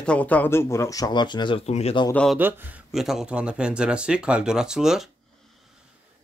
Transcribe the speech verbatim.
Yataq otağıdır. Bura uşaqlar üçün nəzərdə tutulmuş yataq otağıdır. Bu yataq otağında pəncərəsi, koridor açılır.